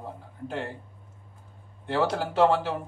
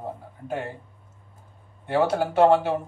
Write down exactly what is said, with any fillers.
అన్నారు. అంటే దేవతలు ఎంతోమంది